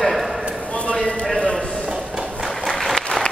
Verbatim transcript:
本当にありがとうございます。